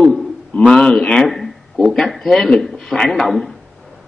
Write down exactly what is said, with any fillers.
mờ ám của các thế lực phản động